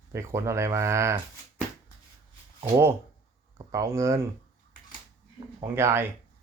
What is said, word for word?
ไปขนอะไรมาโอ้กระเป๋าเงินของยาย